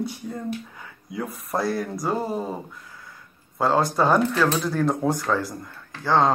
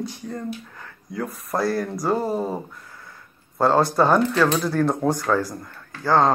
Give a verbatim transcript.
Ja, fein, so. Weil aus der Hand, der würde den rausreißen. Ja.